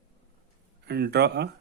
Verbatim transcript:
and draw a